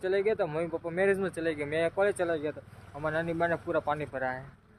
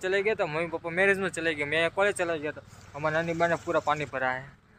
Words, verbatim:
चले गया था, मम्मी पापा मैरिज में चले गए, मैं कॉलेज चला गया था, हमारे नानी बा ने पूरा पानी भरा है।